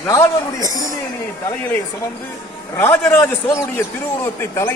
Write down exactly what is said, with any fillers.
நால்வருடைய திருமேனியை தலையிலே சுமந்து ராஜராஜ சோழனுடைய திருவுருவத்தை தலை